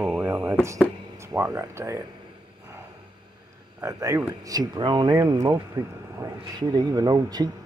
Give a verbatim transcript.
Oh, well, that's, that's why I got that. Uh, they were cheaper on them than most people. Shit, even old cheap